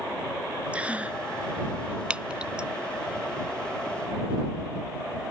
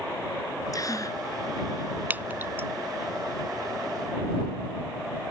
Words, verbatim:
(no speech)